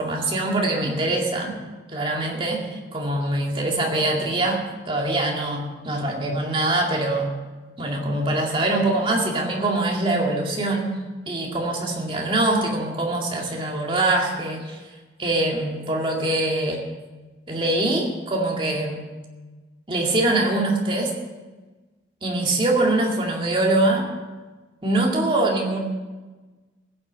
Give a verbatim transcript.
formación porque me interesa, claramente, como me interesa pediatría, todavía no, no arranqué con nada, pero bueno, como para saber un poco más y también cómo es la evolución y cómo se hace un diagnóstico, cómo se hace el abordaje, eh, por lo que leí, como que le hicieron algunos test, inició con una fonoaudióloga, no tuvo ningún